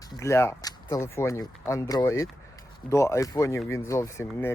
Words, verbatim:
для телефонів Android. До айфонів він зовсім не